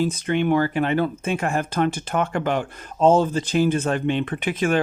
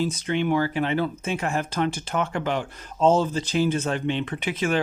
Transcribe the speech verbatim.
mainstream work, and I don't think I have time to talk about all of the changes I've made, particularly